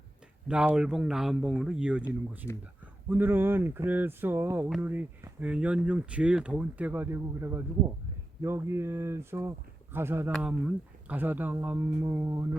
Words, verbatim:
나흘봉, 나은봉으로 이어지는 곳입니다. 오늘은 그래서 오늘이 연중 제일 더운 때가 되고 그래가지고 여기에서 가사당암문, 가사당암문을